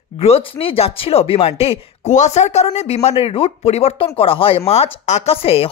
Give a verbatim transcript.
Growth নিয়ে যাচ্ছিল বিমানটি। কুয়াশার কারণে বিমানের রুট পরিবর্তন করা হয়। মাঝ আকাশে